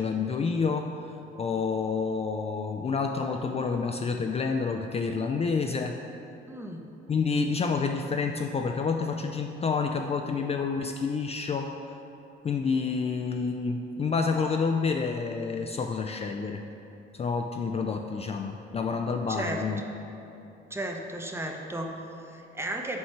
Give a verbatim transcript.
do io, o un altro molto buono che abbiamo assaggiato è Glendalough, che è irlandese. Mm. Quindi diciamo che differenzio un po', perché a volte faccio gin tonic, a volte mi bevo il whisky liscio, quindi in base a quello che devo bere so cosa scegliere. Sono ottimi prodotti, diciamo, lavorando al bar. Certo, certo, certo. E anche